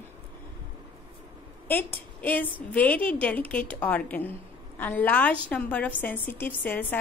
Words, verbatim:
It is very delicate organ and large number of sensitive cells are